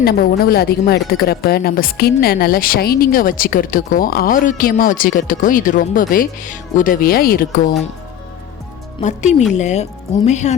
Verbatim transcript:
நம்ம உணவில் அதிகமாக எடுத்துக்கிறப்ப நம்ம ஸ்கின்னை நல்லா ஷைனிங்காக வச்சுக்கிறதுக்கும் ஆரோக்கியமாக வச்சுக்கிறதுக்கும் இது ரொம்பவே உதவியாக இருக்கும். மத்தி மீனில் ஒமேகா